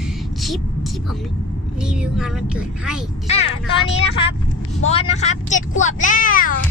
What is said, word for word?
คลิปที่ผมรีวิวงานวันเกิดให้อ่ะตอนนี้นะครับบอสนะครับเจ็ดขวบแล้ว